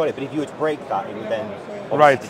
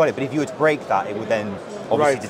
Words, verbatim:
But if you were to break that, it would then right.